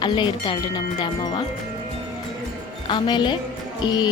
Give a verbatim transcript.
ಅಲ್ಲೇ ಇರ್ತಾಳ್ರಿ ನಮ್ಮ ದ್ಯಾಮವ್ವ. ಆಮೇಲೆ ಈ